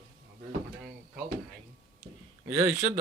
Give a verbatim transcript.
Mà đang cấu hại. Yeah, you should